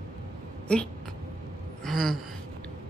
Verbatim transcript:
Ik... Hmm.